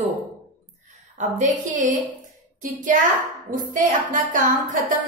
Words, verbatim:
तो अब देखिए कि क्या उसने अपना काम खत्म